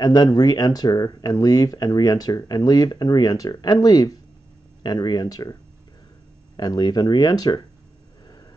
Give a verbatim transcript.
and then re-enter and leave and re-enter and leave and re-enter and leave and re-enter and leave and re-enter.